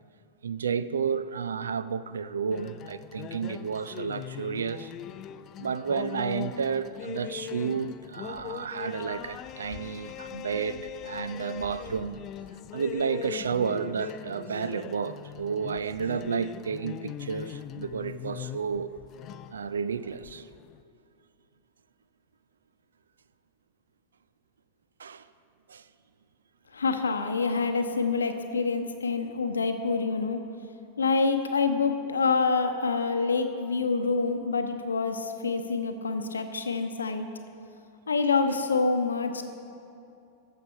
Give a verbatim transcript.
In Jaipur, uh, I have booked a room, like thinking it was uh, luxurious. But when I entered, that soon uh, had a, like a tiny bed and a bathroom with like a shower that uh, barely worked. So I ended up like taking pictures because it was so uh, ridiculous. Haha, I had a similar experience in Udaipur, you know. Like I booked a, a lake view room, but it was facing a construction site. I loved so much